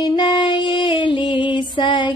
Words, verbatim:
नयली सखी